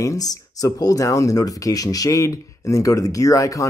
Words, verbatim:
So pull down the notification shade and then go to the gear icon